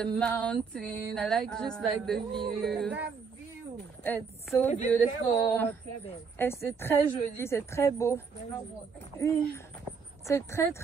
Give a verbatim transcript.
The mountain, I like just uh, like the view. That view. It's so beautiful. Et c'est très joli, c'est très beau. Oui, c'est très très